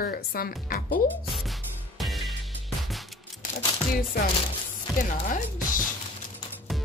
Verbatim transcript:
some apples. Let's do some spinach.